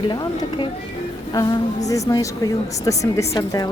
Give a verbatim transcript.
Глянь такий а, зі знижкою сто сімдесят дев'ять.